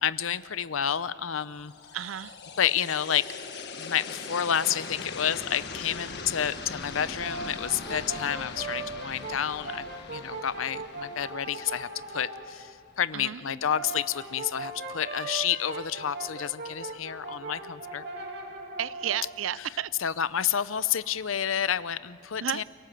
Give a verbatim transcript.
I'm doing pretty well, um, Uh-huh. but, you know, like, the night before last, I think it was, I came into to my bedroom, it was bedtime, I was starting to wind down, I, you know, got my my bed ready 'cause I have to put pardon me, Mhm. my dog sleeps with me, so I have to put a sheet over the top so he doesn't get his hair on my comforter. Eh, yeah, yeah. So, got myself all situated, I went and put Uh-huh.